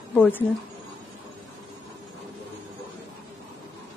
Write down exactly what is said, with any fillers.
বলছিলাম